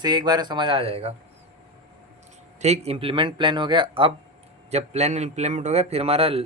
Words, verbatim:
से एक बार में समझ आ जाएगा। ठीक, इम्प्लीमेंट प्लान हो गया। अब जब प्लान इम्प्लीमेंट हो गया फिर हमारा